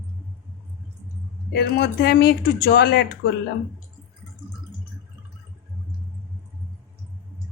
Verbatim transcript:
এর মধ্যে আমি একটু জল অ্যাড করলাম।